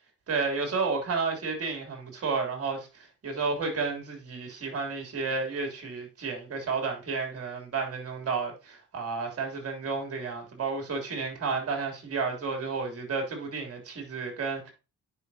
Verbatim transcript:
对，有时候我看到一些电影很不错，然后有时候会跟自己喜欢的一些乐曲剪一个小短片，可能半分钟到啊三四分钟这个样子。包括说去年看完《大象席地而坐》之后，我觉得这部电影的气质跟